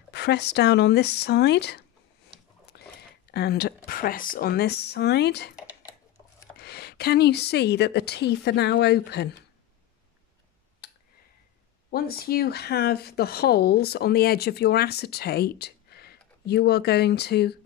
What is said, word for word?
Press down on this side and press on this side. Can you see that the teeth are now open? Once you have the holes on the edge of your acetate, you are going to